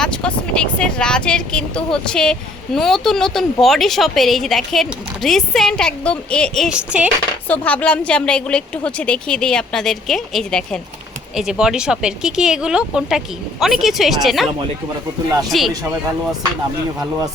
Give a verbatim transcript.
রাজ কসমেটিক্সের রাজের কিন্তু হচ্ছে নতুন নতুন বডি শপের এই যে দেখেন রিসেন্ট একদম এসছে। সো ভাবলাম যে আমরা এগুলো একটু হচ্ছে দেখিয়ে দিই আপনাদেরকে। এই যে দেখেন এই যে বডি শপের কি কি এগুলো কোনটা কি অনেক কিছু এসছে না। আসসালামু আলাইকুম ওয়া রাহমাতুল্লাহ। আশা করি সবাই ভালো আছেন, আমিও ভালো আছি।